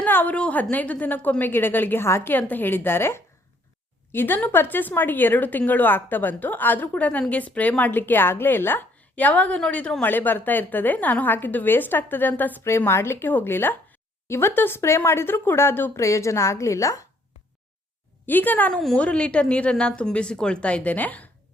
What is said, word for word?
ಇದನ್ನು ಅವರು ಹದಿನೈದು ದಿನಕ್ಕೊಮ್ಮೆ ಗಿಡಗಳಿಗೆ ಹಾಕಿ ಅಂತ ಹೇಳಿದ್ದಾರೆ. ಇದನ್ನು ಪರ್ಚೇಸ್ ಮಾಡಿ ಎರಡು ತಿಂಗಳು ಆಗ್ತಾ ಬಂತು, ಆದರೂ ಕೂಡ ನನಗೆ ಸ್ಪ್ರೇ ಮಾಡಲಿಕ್ಕೆ ಆಗಲೇ ಇಲ್ಲ. ಯಾವಾಗ ನೋಡಿದರೂ ಮಳೆ ಬರ್ತಾ ಇರ್ತದೆ, ನಾನು ಹಾಕಿದ್ದು ವೇಸ್ಟ್ ಆಗ್ತದೆ ಅಂತ ಸ್ಪ್ರೇ ಮಾಡಲಿಕ್ಕೆ ಹೋಗಲಿಲ್ಲ. ಇವತ್ತು ಸ್ಪ್ರೇ ಮಾಡಿದರೂ ಕೂಡ ಅದು ಪ್ರಯೋಜನ ಆಗಲಿಲ್ಲ. ಈಗ ನಾನು ಮೂರು ಲೀಟರ್ ನೀರನ್ನು ತುಂಬಿಸಿಕೊಳ್ತಾ ಇದ್ದೇನೆ.